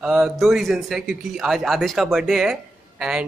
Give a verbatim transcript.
uh, दो reasons है, क्योंकि आज आदेश का बर्थडे है एंड